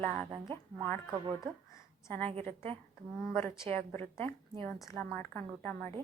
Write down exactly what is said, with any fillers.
ಆಗಂಗೆ ಮಾಡ್ಕೋಬೋದು. ಚೆನ್ನಾಗಿರುತ್ತೆ, ತುಂಬ ರುಚಿಯಾಗಿ ಬರುತ್ತೆ. ನೀವು ಒಂದು ಸಲ ಮಾಡ್ಕೊಂಡು ಊಟ ಮಾಡಿ.